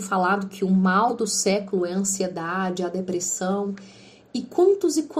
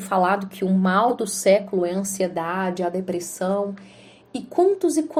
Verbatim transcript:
falado que o mal do século é a ansiedade, a depressão. E quantos e quantos